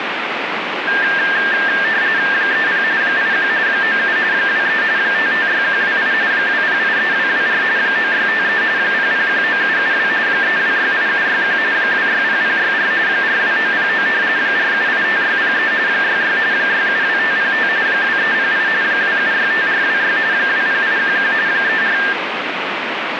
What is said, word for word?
(no speech)